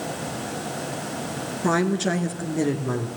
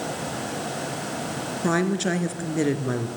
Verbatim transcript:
crime which I have committed, my